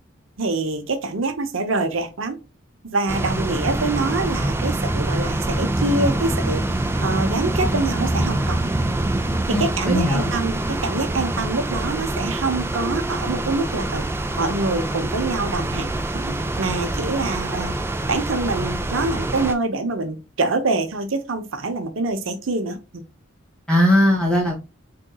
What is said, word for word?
thì cái cảm giác nó sẽ rời rạc lắm. Và đồng nghĩa với nó là cái sự, gọi là, sẻ chia, cái sự, ờ, gắn kết với nhau nó sẽ hông còn. Thì cái cảm Mình giác an hiểu. tâm cái cảm giác an tâm lúc đó nó sẽ hông có ở một cái mức là mọi người cùng với nhau đồng hành, mà chỉ là, ờ, bản thân mình nó là một cái nơi để mà mình trở về thôi chứ không phải là một cái nơi sẻ chia nữa. Ừm. À, ra là